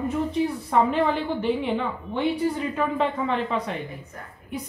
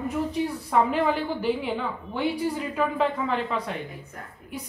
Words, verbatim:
जो चीज सामने वाले को देंगे ना वही चीज रिटर्न बैक हमारे पास आएगी। exactly. इस